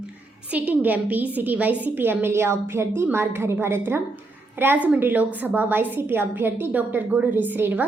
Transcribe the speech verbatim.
sitting MP city YCP MLA అభ్యర్థి Margani Bharat Ram, Rajahmundry Lok Sabha YCP అభ్యర్థి doctor Guduri Srinivas